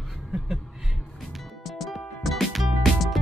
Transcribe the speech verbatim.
(no speech)